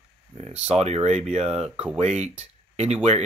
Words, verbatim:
Saudi Arabia, Kuwait, anywhere